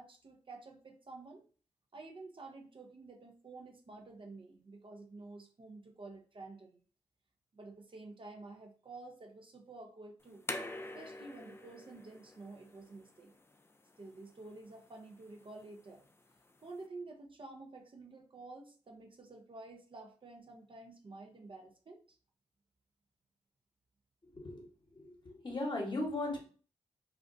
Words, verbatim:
to catch up with someone. I even started joking that my phone is smarter than me because it knows whom to call at random. But at the same time, I have calls that were super awkward too, especially when the person didn't know it was a mistake. Still, these stories are funny to recall later. Only thing that the charm of accidental calls, the mix of surprise, laughter, and sometimes mild embarrassment. Yeah, you want